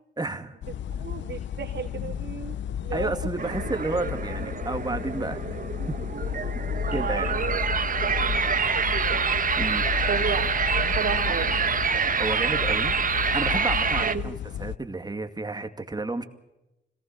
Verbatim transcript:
بيتسحل كده. ايوه اصل بحس اللي هو طب يعني او بعدين بقى كده يعني. مم. سريع بصراحة يعني. هو جامد قوي. انا بحب عامه على فكره المسلسلات اللي هي فيها حته كده اللي هو مش